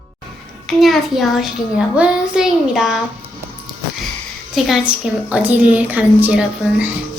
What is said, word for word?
안녕하세요, 주린 여러분, 수린입니다. 제가 지금 어디를 가는지 여러분